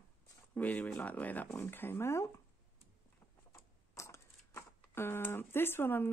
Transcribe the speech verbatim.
Really, really like the way that one came out. Um, this one I'm